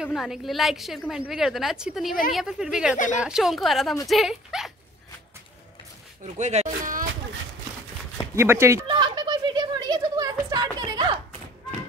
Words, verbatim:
बनाने के लिए लाइक शेयर कमेंट भी कर देना। अच्छी तो नहीं बनी है पर फिर भी कर देना, शौक आ रहा था मुझे। रुको ये बच्चे ब्लॉग में कोई वीडियो थोड़ी है तो तू ऐसे स्टार्ट करेगा।